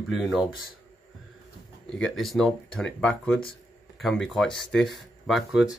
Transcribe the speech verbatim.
blue knobs. You get this knob, turn it backwards, it can be quite stiff backwards.